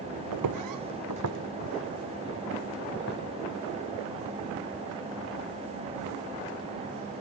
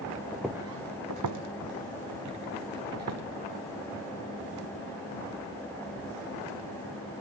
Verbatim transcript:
(no speech)